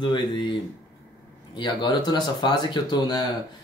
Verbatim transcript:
doido. E, e agora eu tô nessa fase que eu tô, né,